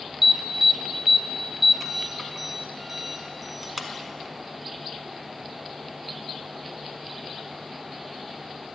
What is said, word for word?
(no speech)